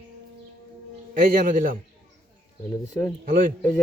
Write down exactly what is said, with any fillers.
এই জানো দিলাম। জানো দিছেন? হ্যালো এই